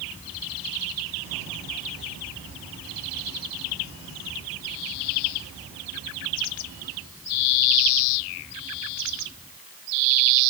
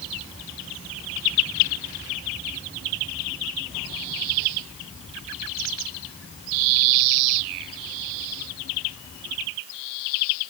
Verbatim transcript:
(no speech)